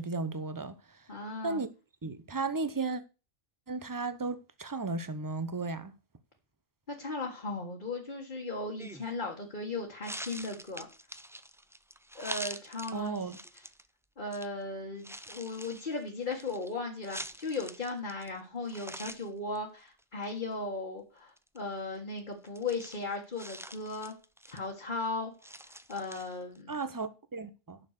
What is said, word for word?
比较多的。那啊。你他那天他都唱了什么歌呀？他唱了好多，就是有以前老的歌，也有他新的歌。呃，唱了，哦，呃，我我记了笔记，但是我忘记了，就有江南，然后有小酒窝，还有呃那个不为谁而作的歌，曹操，呃，啊，曹操也好。